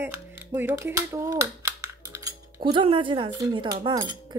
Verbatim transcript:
뭐 이렇게 해도 고장나진 않습니다만